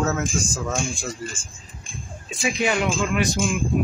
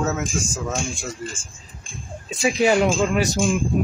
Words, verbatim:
Seguramente se sabrán muchas vidas. Sé que a lo mejor no es un